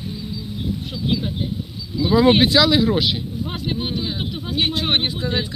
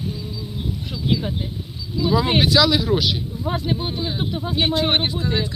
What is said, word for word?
щоб їхати. Ми вам обіцяли гроші? У вас не було, тобто у вас немає роботи.